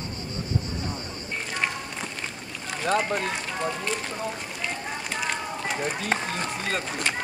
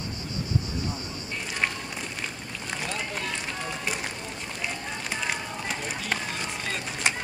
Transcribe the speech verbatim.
Ja, aber die Versuchung, der Dieb mit Ziel.